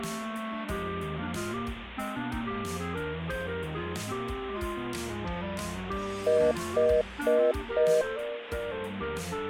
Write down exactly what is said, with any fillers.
(no speech)